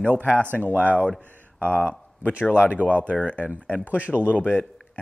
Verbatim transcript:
No passing allowed, uh, but you're allowed to go out there and, and push it a little bit